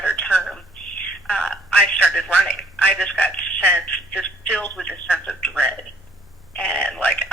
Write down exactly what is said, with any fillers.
third term, uh, I started running. I just got sent, just filled with a sense of dread. And, like,